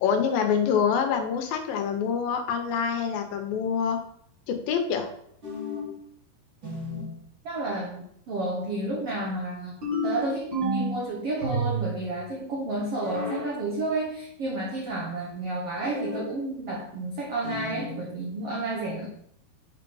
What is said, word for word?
Ủa nhưng mà bình thường á bà mua sách là bà mua online hay là bà mua trực tiếp vậy? Chắc là thường thì lúc nào mà tớ tôi thích đi mua trực tiếp hơn, bởi vì là thích cũng muốn sờ sách các thứ trước ấy, nhưng mà thi thoảng mà nghèo quá ấy, thì tôi cũng đặt sách online ấy, bởi vì mua online rẻ.